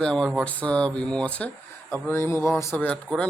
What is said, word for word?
আমার WhatsApp imo আছে, আপনারা ইমো বা হোয়াটসঅ্যাপে অ্যাড করেন।